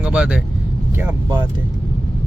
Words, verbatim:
औरंगाबाद है। क्या बात है।